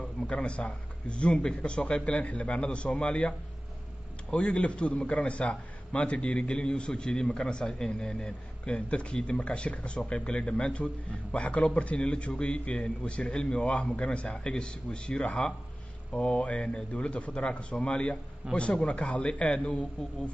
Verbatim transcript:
ma garanaysaa zoom bay kaga soo qayb galeen xildhibaanada Soomaaliya oo iyaga laftoodu ma garanaysaa maanta dhiirigelin iyo soo jeediyay ma garanaysaa in dadkii markaa shirka ka soo qayb galay dhamaantood waxa kale oo bartayna la joogay wasiir cilmi oo ah ma garanaysaa egas wasiir ahaa oo dawladda federaalka Soomaaliya oo isaguna ka hadlay aadna u